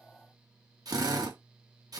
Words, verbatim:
(no speech)